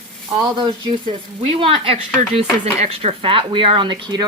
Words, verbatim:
all those juices. We want extra juices and extra fat. We are on the keto